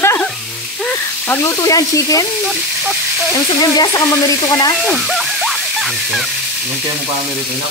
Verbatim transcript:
Magluto yan, chicken. Yung sabihin, biasa ka mamerito ka na. Lumpia mo pa mamerito.